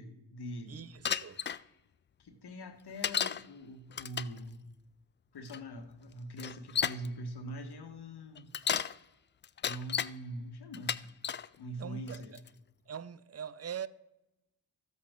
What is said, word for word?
De, Isso. que tem até o, o, o personagem, a criança que fez o personagem é um, é um, chama, um influencer. É um, é, é